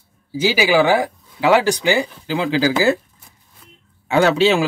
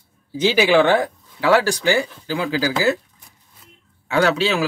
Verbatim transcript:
ஜிடெக்கில் வர colour display remote கிட்ட இருக்குது. அது அப்படியே உங்களுக்கு